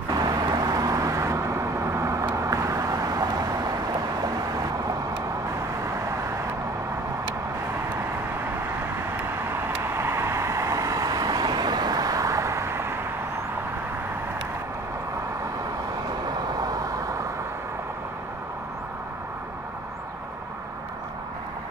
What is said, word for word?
(no speech)